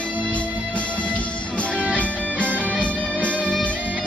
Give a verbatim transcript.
(no speech)